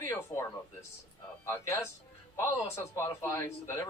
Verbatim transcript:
video form of this uh, podcast. Follow us on Spotify so that every